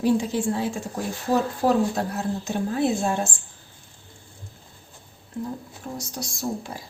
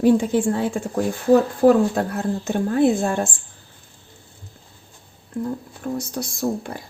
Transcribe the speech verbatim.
Він такий, знаєте, такої форму так гарно тримає зараз. Ну, просто супер.